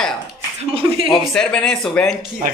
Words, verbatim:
Observen eso, vean aquí.